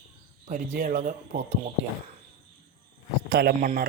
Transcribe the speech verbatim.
പരിചയമുള്ള പോത്തുംകുട്ടിയാണ്. സ്ഥലം മണ്ണാർ.